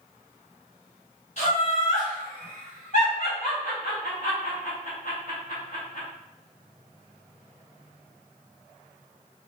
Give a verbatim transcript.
(no speech)